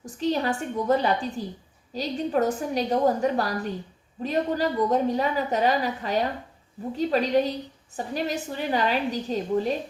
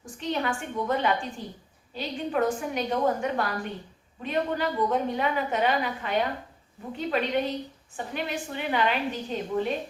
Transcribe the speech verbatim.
उसके यहाँ से गोबर लाती थी। एक दिन पड़ोसन ने गऊ अंदर बांध ली। बुढ़िया को ना गोबर मिला, ना करा, ना खाया, भूखी पड़ी रही। सपने में सूर्य नारायण दिखे, बोले,